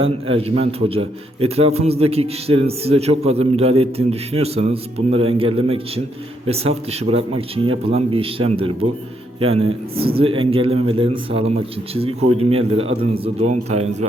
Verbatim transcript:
Ben Ercüment Hoca. Etrafınızdaki kişilerin size çok fazla müdahale ettiğini düşünüyorsanız bunları engellemek için ve saf dışı bırakmak için yapılan bir işlemdir bu. Yani sizi engellememelerini sağlamak için çizgi koyduğum yerlere adınızı, doğum tarihinizi ve